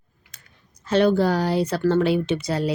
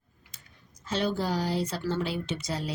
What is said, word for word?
hello guys, അപ്പം നമ്മുടെ YouTube ചാനലിൽ